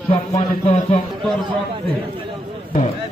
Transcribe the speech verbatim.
সম্মানিত চত্বর প্রান্তে